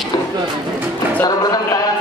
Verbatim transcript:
सर्वप्रथम